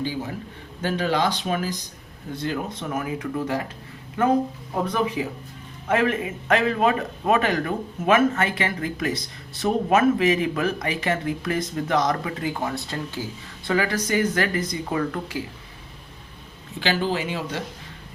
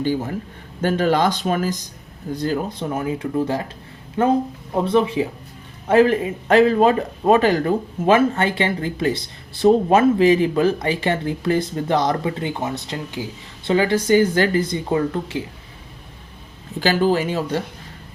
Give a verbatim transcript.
twenty-one. Then the last one is zero, so no need to do that. Now observe here. I will I will what what I'll do, one I can replace. So one variable I can replace with the arbitrary constant k. So let us say z is equal to k. You can do any of the